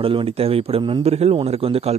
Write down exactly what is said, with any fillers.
model வண்டி தேவைப்படும் நண்பர்கள் ஓனருக்கு வந்து கால்